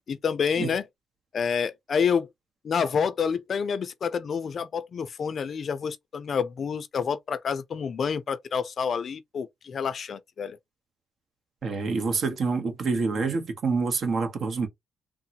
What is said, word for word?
E também, né? É, aí eu, na volta, eu pego minha bicicleta de novo, já boto meu fone ali, já vou escutando minha música, volto para casa, tomo um banho para tirar o sal ali. Pô, que relaxante, velho. É, e você tem o, o privilégio que, como você mora próximo